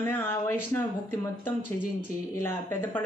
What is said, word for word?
ఆమె ఆ వైష్ణవ భక్తి మొత్తం త్యజించి ఇలా పెద్ద